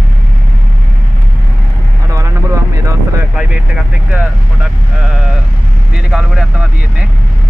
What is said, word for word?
මට බලන්න පුළුවන් මේ දවස්වල ක්ලයිමේට් එකත් එක්ක පොඩක් දීර්ඝ කාල ගොඩක් තමයි තියෙන්නේ.